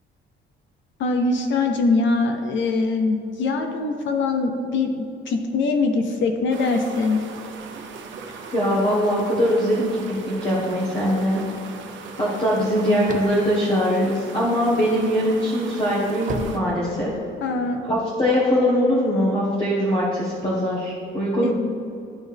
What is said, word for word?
Ay Yusra'cığım ya e, yarın falan bir pikniğe mi gitsek ne dersin? Ya vallahi o kadar özledim ki piknik yapmayı seninle. Hatta bizim diğer kızları da çağırırız. Ama benim yarın için müsaitliğim yok maalesef. Ha, Haftaya falan olur mu? Haftaya cumartesi, pazar. e, Uygun mu?